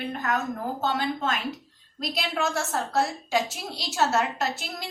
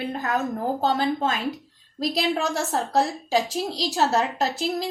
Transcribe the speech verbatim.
have no common point, we can draw the circle touching each other. Touching means